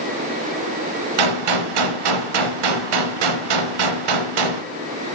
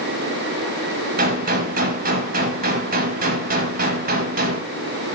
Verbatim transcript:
(no speech)